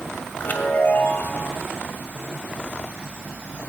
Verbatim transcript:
(no speech)